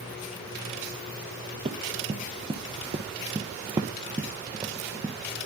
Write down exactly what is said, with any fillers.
(no speech)